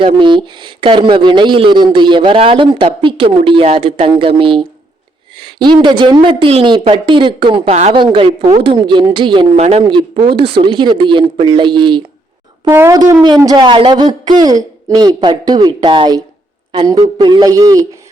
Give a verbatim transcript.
தங்கமே, கர்ம வினையிலிருந்து எவராலும் தப்பிக்க முடியாது தங்கமே. இந்த ஜென்மத்தில் நீ பட்டிருக்கும் பாவங்கள் போதும் என்று என் மனம் இப்போது சொல்கிறது என் பிள்ளையே. போதும் என்ற அளவுக்கு நீ பட்டுவிட்டாய். அன்பு பிள்ளையே,